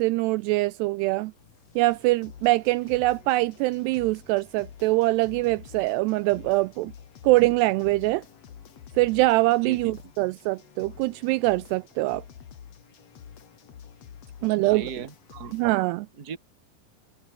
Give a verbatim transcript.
जैसे node JS हो गया, या फिर बैकएंड के लिए आप पाइथन भी यूज़ कर सकते हो, वो अलग ही वेबसाइट मतलब कोडिंग लैंग्वेज है। फिर जावा भी यूज़ कर सकते हो, कुछ भी कर सकते हो आप, मतलब हाँ जी।